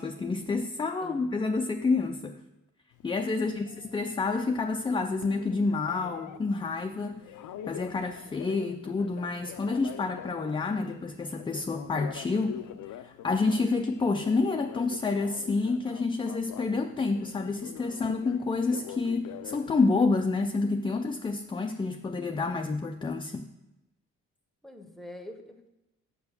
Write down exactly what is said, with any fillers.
coisas que me estressavam, apesar de eu ser criança. E às vezes a gente se estressava e ficava, sei lá, às vezes meio que de mal, com raiva, fazia cara feia e tudo, mas quando a gente para pra olhar, né, depois que essa pessoa partiu, a gente vê que, poxa, nem era tão sério assim, que a gente às vezes perdeu tempo, sabe, se estressando com coisas que são tão bobas, né, sendo que tem outras questões que a gente poderia dar mais importância. Pois é, eu,